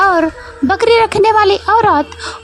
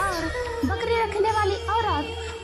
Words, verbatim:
और बकरी रखने वाली औरत